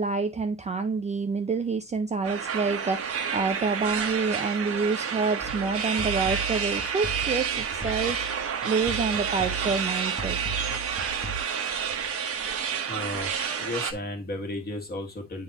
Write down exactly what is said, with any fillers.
light and tangy. Middle Eastern salads like uh, uh, tabahi and use herbs more than the vegetables. Food shapes itself based on the cultural mindset. Uh, yes, and beverages also tell